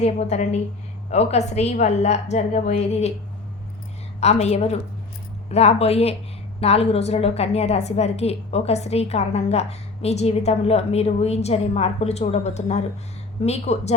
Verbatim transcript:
అయిపోతారండి. ఒక స్త్రీ వల్ల జరగబోయేది. ఆమె ఎవరు? రాబోయే నాలుగు రోజులలో కన్యా రాశి వారికి ఒక స్త్రీ కారణంగా మీ జీవితంలో మీరు ఊహించని మార్పులు చూడబోతున్నారు. మీకు